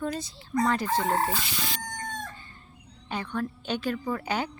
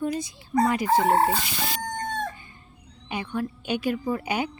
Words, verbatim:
পড়েছি মাটির চুলোতে। এখন একের পর এক